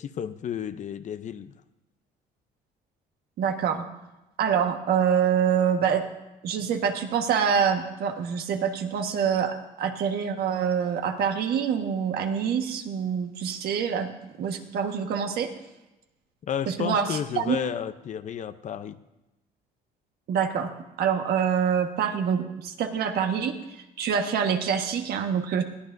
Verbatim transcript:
un peu des, des villes. D'accord. Alors, euh, bah, je sais pas, tu penses à, je sais pas, tu penses euh, atterrir euh, à Paris ou à Nice ou tu sais, là, où est-ce, par où tu veux commencer? Euh, je Parce que bon, pense que je vais atterrir à Paris. d'accord. Alors, euh, Paris, donc si tu arrives à Paris, tu vas faire les classiques, hein, donc le